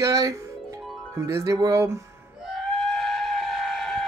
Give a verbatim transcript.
guy from Disney World.